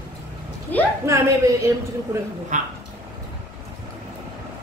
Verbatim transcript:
না আমি এরকম চিকেন করে খাবো। হ্যাঁ